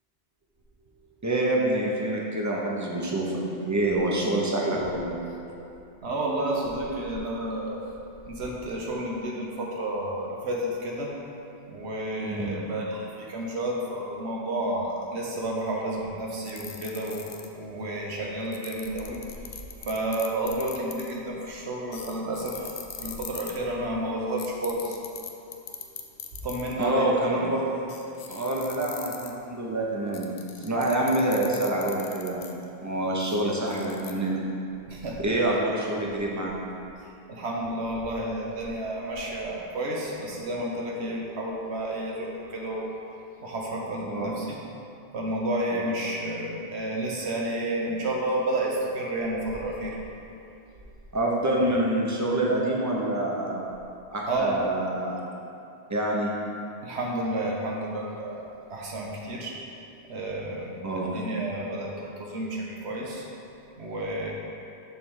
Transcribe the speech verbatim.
ايه يا ابني فينك كده محدش بيشوفك؟ ايه هو الشغل سحلك ولا ايه؟ اه والله يا صديقي ان انا نزلت شغل جديد الفترة اللي فاتت كده، امم وبقالي في كام شهر، فالموضوع لسه بقى بحاول اثبت نفسي وكده و- وشغال جامد قوي. فبقضي وقت كتير جدا في الشغل، فللأسف الفترة الأخيرة أنا ما بظهرش خالص. طمنا اه عليك كده. وكمان برضه. اه لا انا تمام الحمد لله تمام. الواحد يا عم بدأ يسأل علينا كده يا عم، ما هو الشغل سحلك مننا. ايه اخبار الشغل الجديد معاك؟ الحمد لله والله الدنيا ماشية كويس، بس زي ما قلت لك ايه بحاول بقى ايه ازق كده و- واحفرك واثبت اه نفسي. فالموضوع ايه مش آه لسه يعني ايه ان شاء الله بدأ يستقر يعني الفترة الأخيرة. افضل من الشغل القديم ولا احسن اه ولا يعني؟ الحمد لله الحمد لله أحسن كتير. آه اه الدنيا بدأت تنتظم بشكل كويس و